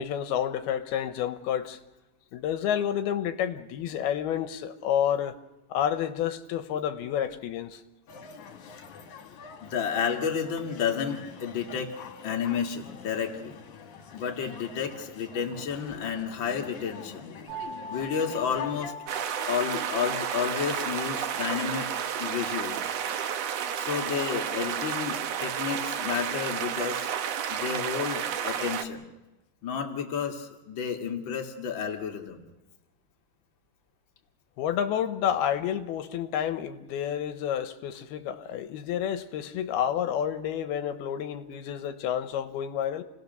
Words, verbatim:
Sound effects, and jump cuts. Does the algorithm detect these elements or are they just for the viewer experience? The algorithm doesn't detect animation directly, but it detects retention and high retention. Videos almost all, all, always use dynamic visuals, so the editing techniques matter because they hold attention, not because they impress the algorithm. What about the ideal posting time if there is a specific is there a specific hour all day when uploading increases the chance of going viral?